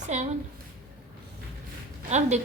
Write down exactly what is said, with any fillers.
Seven. अब देखो